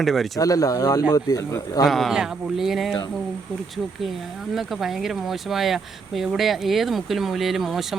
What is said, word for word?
അല്ലല്ല ആത്മഹത്യ. ആ പുള്ളീനെ കുറിച്ചൊക്കെ അന്നൊക്കെ ഭയങ്കര മോശമായ, എവിടെ ഏത് മുക്കിലും മൂലയിലും മോശം